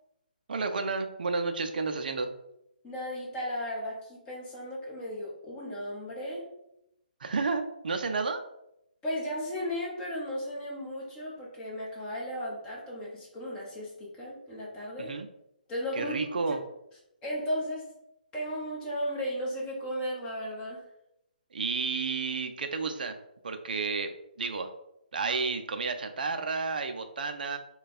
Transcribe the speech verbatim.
Hola Juana, buenas noches, ¿qué andas haciendo? Nadita, la verdad, aquí pensando que me dio un hambre. ¿No has cenado? Pues ya cené, pero no cené mucho porque me acababa de levantar, tomé así como una siestica en la tarde. Ujú. Entonces no Qué comí mucho. rico. Entonces tengo mucha hambre y no sé qué comer, la verdad. ¿Y qué te gusta? Porque, digo, hay comida chatarra, hay botana.